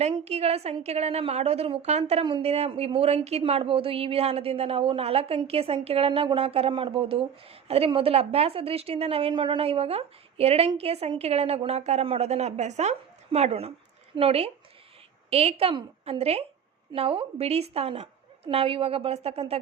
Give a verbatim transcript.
ಅಂಕಿಗಳ ಸಂಖ್ಯೆಗಳನ್ನು ಮಾಡೋದ್ರ ಮುಖಾಂತರ ಮುಂದಿನ ಈ ಮೂರಂಕಿದು ಮಾಡ್ಬೋದು. ಈ ವಿಧಾನದಿಂದ ನಾವು ನಾಲ್ಕು ಅಂಕಿಯ ಸಂಖ್ಯೆಗಳನ್ನು ಗುಣಾಕಾರ ಮಾಡ್ಬೋದು. ಆದರೆ ಮೊದಲು ಅಭ್ಯಾಸ ದೃಷ್ಟಿಯಿಂದ ನಾವೇನು ಮಾಡೋಣ, ಇವಾಗ ಎರಡಂಕಿಯ ಸಂಖ್ಯೆಗಳನ್ನು ಗುಣಾಕಾರ ಮಾಡೋದನ್ನು ಅಭ್ಯಾಸ ಮಾಡೋಣ. ನೋಡಿ, ಏಕಂ ಅಂದರೆ ನಾವು ಬಿಡಿ ಸ್ಥಾನ, ನಾವು ಇವಾಗ ಬಳಸ್ತಕ್ಕಂಥ